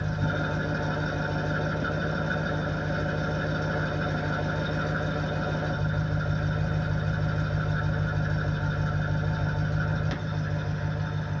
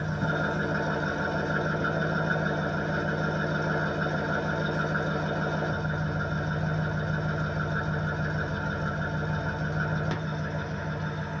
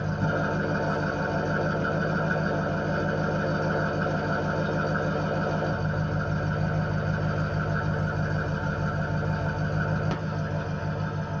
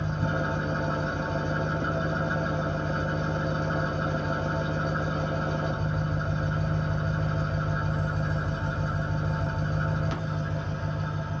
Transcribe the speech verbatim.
(no speech)